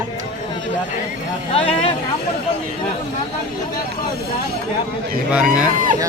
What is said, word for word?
பாருங்க